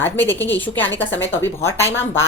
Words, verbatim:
बाद में देखेंगे इशू के आने का समय, तो अभी बहुत टाइम हम